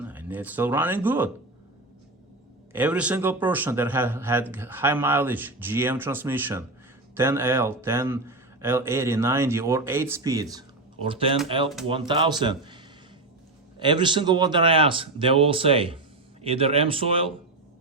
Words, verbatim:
and it's still running good. Every single person that had, had high mileage G M transmission, ten L, ten L eighty, ninety, or eight speeds, or ten L one thousand, every single one that I ask, they all say either M-Soil